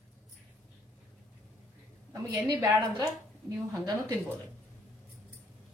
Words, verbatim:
ನಮಗೆ ಎಣ್ಣೆ ಬ್ಯಾಡ ಅಂದ್ರೆ ನೀವು ಹಂಗನೂ ತಿನ್ಬೋದು.